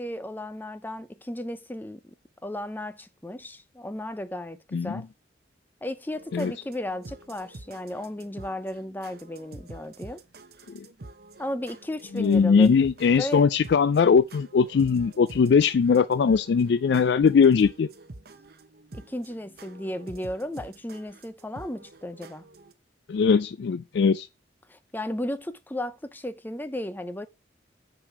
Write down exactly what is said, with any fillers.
olanlardan ikinci nesil olanlar çıkmış. Onlar da gayet Hı güzel. hı. E, fiyatı tabii Evet. ki birazcık var. Yani on bin civarlarındaydı benim gördüğüm. Ama bir iki üç bin liralık Yeni en son ve çıkanlar otuz otuz otuz beş bin lira falan. O senin dediğin herhalde bir önceki. ikinci nesil diye biliyorum. Ben üçüncü nesil falan mı çıktı acaba? Evet, evet. Yani Bluetooth kulaklık şeklinde değil. Hani